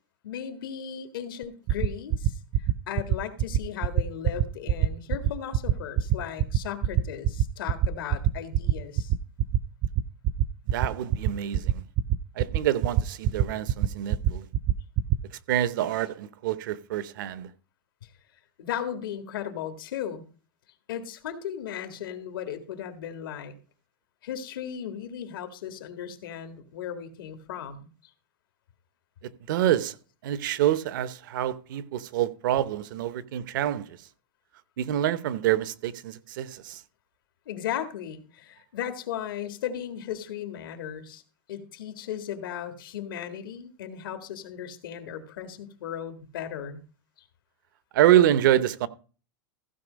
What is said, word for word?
Maybe ancient Greece. I'd like to see how they lived and hear philosophers like Socrates talk about ideas. That would be amazing. I think I'd want to see the Renaissance in Italy, experience the art and culture firsthand. That would be incredible too. It's fun to imagine what it would have been like. History really helps us understand where we came from. It does, and it shows us how people solve problems and overcame challenges. We can learn from their mistakes and successes. Exactly. That's why studying history matters. It teaches about humanity and helps us understand our present world better. I really enjoyed this conversation.